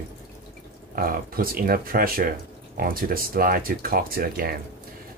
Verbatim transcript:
uh, put enough pressure onto the slide to cock it again.